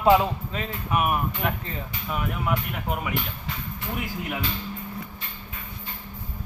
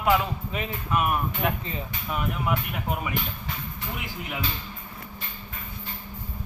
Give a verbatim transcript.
ਪਾ ਲਓ। ਨਹੀਂ ਨਹੀਂ ਹਾਂ ਓਕੇ ਆ ਹਾਂ ਜਾਂ ਮਰਜ਼ੀ ਲੈ ਹੋਰ ਮੜੀ ਜਾ ਪੂਰੀ ਸੀਲ ਆ ਵੀਰੇ।